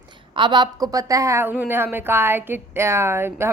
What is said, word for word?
अब आपको पता है उन्होंने हमें कहा है कि आ,